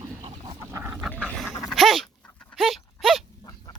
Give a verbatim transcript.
Hey, hey, hey.